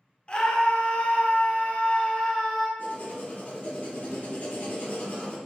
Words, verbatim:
(no speech)